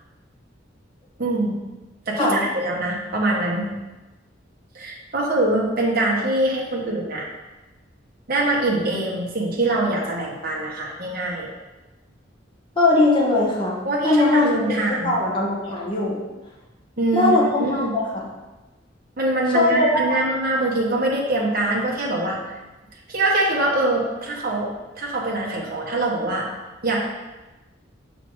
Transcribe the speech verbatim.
อืมแต่พี่จ่ายไปค่ะแล้วนะประมาณนั้นก็คือเป็นการที่ให้คนอื่นน่ะได้มาอิ่มเอมสิ่งที่เราอยากจะแบ่งปันนะคะง่ายเออดีจังเลยค่ะๆว่าพี่ชอบอันนี้น่าคิดทางต่อกับกำลังถามอยู่อืน่ารักมากๆเลยมค่ะมันมันมันง่ายใช่เพราะว่ามันง่ายมากๆบางทีก็ไม่ได้เตรียมการก็แค่แบบว่าพี่ก็แค่คิดว่าเออถ้าเขาถ้าเขาเป็นร้านขายของถ้าเราบอกว่าอยาก